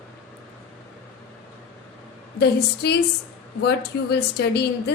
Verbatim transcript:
The history is what you will study in this